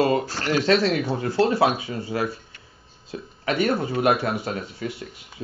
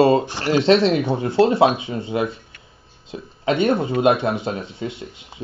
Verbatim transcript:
So, the same thing when it comes to the Foley functions, like, so ideally what you would like to understand is the physics.